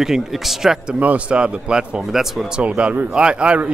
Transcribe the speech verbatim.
You can extract the most out of the platform, and that's what it's all about. I, I